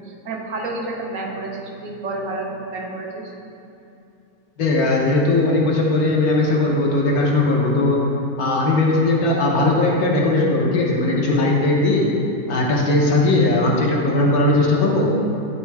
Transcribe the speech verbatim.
মানে ভালো কিছু একটা প্ল্যান করেছিস, প্লিজ বল ভালো কিছু প্ল্যান করেছিস। দেখ আহ, যেহেতু অনেক বছর পরে মেলামেশা করবো তো দেখাশোনা করবো তো আহ, আমি ভেবেছি যে একটা আহ, ভালো করে একটা ডেকোরেশন করবো, ঠিক আছে, মানে কিছু লাইট টাইট দিয়ে আহ, একটা স্টেজ সাজিয়ে আহ, ভাবছি একটা প্রোগ্রাম করানোর চেষ্টা করবো।